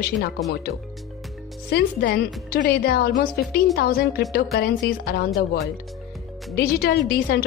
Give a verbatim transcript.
Nakamoto. Since then, today there are almost fifteen thousand cryptocurrencies around the world. Digital decentralized